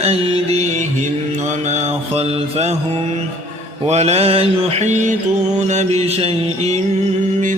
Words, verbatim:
أيديهم وما خلفهم ولا يحيطون بشيء من